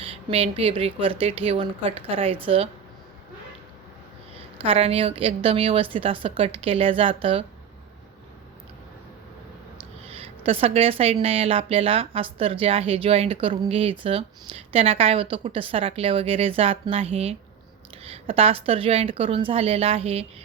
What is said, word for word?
Main फॅब्रिकवरती ठेवून cut करायचं, कारण एकदम व्यवस्थित असं कट केलं जातं. तर सगळ्या साईडनं याला आपल्याला अस्तर जे आहे जॉईंट करून घ्यायचं. त्यांना काय होतं, कुठं सरकल्या वगैरे जात नाही. आता अस्तर जॉईंट करून झालेलं आहे.